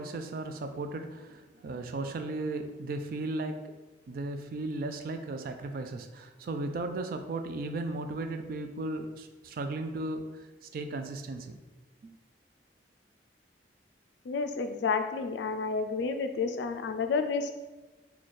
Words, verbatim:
voices are supported uh, socially, they feel like they feel less like uh, sacrifices. So without the support, even motivated people s- struggling to stay consistency. Yes, exactly, and I agree with this. And another risk